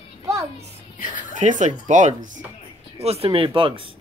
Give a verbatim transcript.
Bugs. Tastes like bugs. Listen to me, bugs.